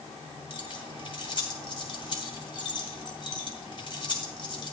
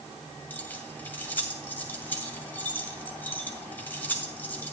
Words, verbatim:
(no speech)